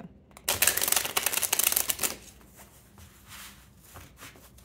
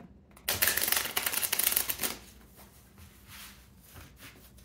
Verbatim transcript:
(no speech)